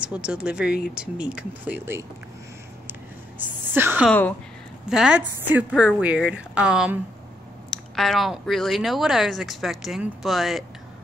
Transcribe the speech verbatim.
will deliver you to me completely. So that's super weird. Um, I don't really know what I was expecting, but